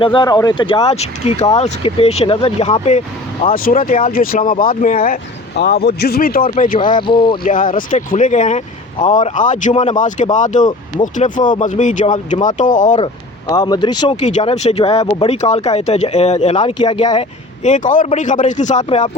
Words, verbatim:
नज़र और एहतजाज की कॉल के पेश नज़र यहाँ पे सूरत हाल जो इस्लामाबाद में है आ, वो जुज़वी तौर पे जो है वो रास्ते खुले गए हैं और आज जुमा नमाज के बाद मुख्तलिफ़ मजहबी जमातों और मदरसों की जानिब से जो है वो बड़ी कॉल का ऐलान किया गया है। एक और बड़ी खबर इसके साथ में आपको